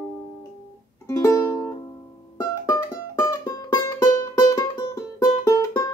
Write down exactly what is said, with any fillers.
(no speech)